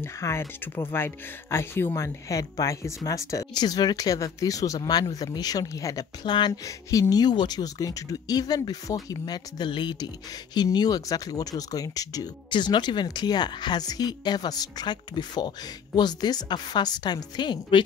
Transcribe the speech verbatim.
hired to provide a human head by his master. It is very clear that this was a man with a mission. He had a plan. He knew what he was going to do even before he met the lady. He knew exactly what he was going to do. It is not even clear, has he ever struck before? Was this a first time thing?